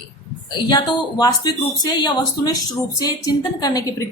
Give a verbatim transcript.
या तो वास्तविक रूप से या वस्तुनिष्ठ रूप से चिंतन करने की